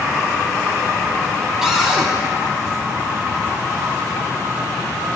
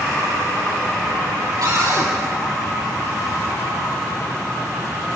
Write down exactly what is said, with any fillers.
(no speech)